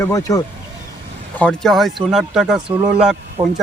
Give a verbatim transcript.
এবছর খরচা হয় সোনার টাকা ষোলো লাখ পঞ্চাশ